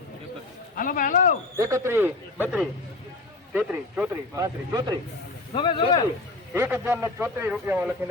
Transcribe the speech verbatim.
હાલો ભાઈ હાલો. એકત્રીસ બત્રીસ તેત્રીસ ચોત્રીસ પાંત્રીસ ચોત્રીસ એક હજાર ને ચોત્રીસ રૂપિયામાં લખીને